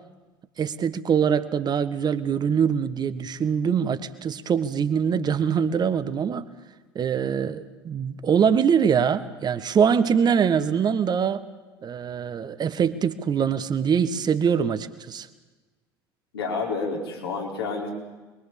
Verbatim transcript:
estetik olarak da daha güzel görünür mü diye düşündüm. Açıkçası çok zihnimde canlandıramadım ama e, olabilir ya. Yani şu ankinden en azından daha e, efektif kullanırsın diye hissediyorum açıkçası. Ya abi evet şu anki halin